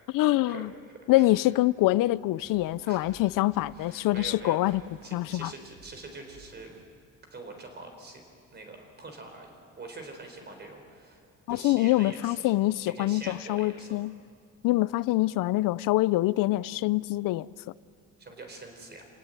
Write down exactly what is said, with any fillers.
啊，那你是跟国内的股市颜色完全相反的，说的是国外的股票是吗？其其实只其实就只是跟我正好喜那个碰上了而已。我确实很喜欢这种不而且你有没有起眼的颜色，发现你喜并且欢那种稍显水的颜色。微偏？你有没有发现你喜欢那种稍微有一点点生机的颜色？什么叫深紫呀？